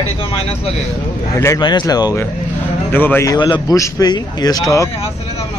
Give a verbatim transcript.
इसमें माइनस लगेगा, headlight minus लगाओगे। देखो भाई ये वाला बुश पे ही ये स्टॉक